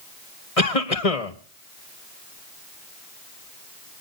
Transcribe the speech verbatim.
(no speech)